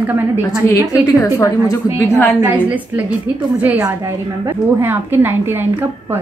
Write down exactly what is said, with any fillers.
का मैंने देखा नहीं था, सॉरी मुझे खुद भी ध्यान नहीं, प्राइस लिस्ट लगी थी तो मुझे याद आया, रिमेम्बर। वो है आपके नाइनटी नाइन का पर